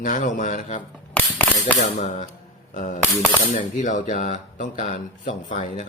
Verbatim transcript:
ง้างออกมานะครับมันก็จะมาอยู่ในตำแหน่งที่เราจะต้องการส่องไฟนะครับ